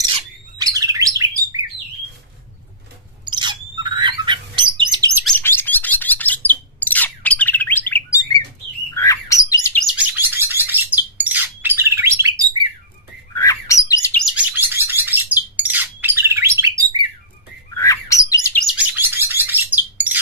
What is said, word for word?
(no speech)